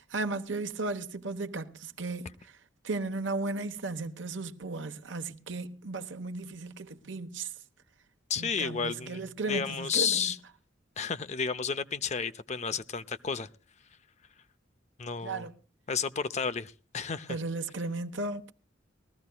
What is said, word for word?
Además, yo he visto varios tipos de cactus que tienen una buena distancia entre sus púas, así que va a ser muy difícil que te pinches. Sí, En cambio, igual, es que el excremento es excremento. digamos, digamos una pinchadita, pues no hace tanta cosa. No, Claro, es soportable. pero el excremento.